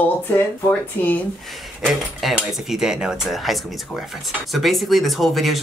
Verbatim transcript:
Colton, fourteen. It, anyways, if you didn't know, it's a High School Musical reference. So basically, this whole video is just